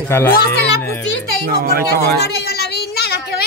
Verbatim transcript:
Vos se la pusiste, hijo, no, porque esa historia yo la vi, nada que ver.